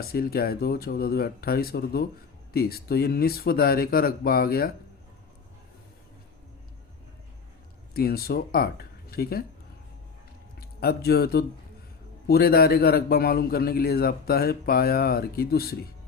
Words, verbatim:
हासिल क्या है, दो चौदह दो अट्ठाईस और दो तीस, तो ये निस्फ दायरे का रकबा आ गया तीन सौ आठ। ठीक है, अब जो है तो पूरे दायरे का रकबा मालूम करने के लिए ज़ाब्ता है पाया आर की दूसरी।